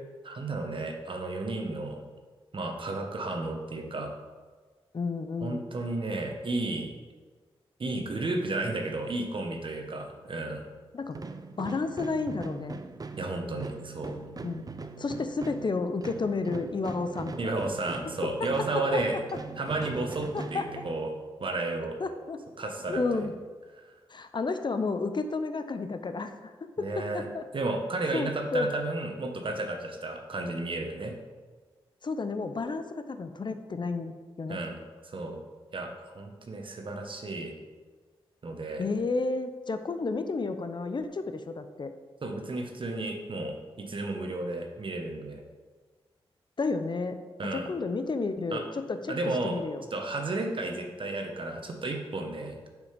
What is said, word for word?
なんだろうね、あのよにんの、まあ、化学反応っていうか、うんうん。本当にね、いい、いいグループじゃないんだけど、いいコンビというか、うん。なんかバランスがいいんだろうね。いや、本当に、そう。うん、そして全てを受け止める岩尾さん。岩尾さん、そう。岩尾さんはね、たまにボソッとって言って、こう、笑いをかっさらうという。うん、あの人はもう受け止め係だから。ねえ。でも、彼がいなかったら多分、もっとガチャガチャした感じに見えるよね。そうだね、もうバランスが多分取れてないよね。うん、そう。いや、本当ね、素晴らしいのえで、えー、じゃあ今度見てみようかな。YouTube でしょだって。そう、別に普通にもう、いつでも無料で見れるんで。だよね。あ、じゃあ今うん。度見てみる。ちょっあ、とチあでェックしてみるも、ちょっよ。と外れ回絶対あるから、ちょっと一本ね、